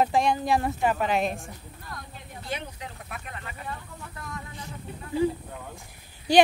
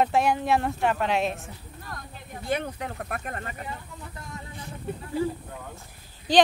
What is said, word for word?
Ya, ya no está para eso. Bien, usted lo capaz que la naca.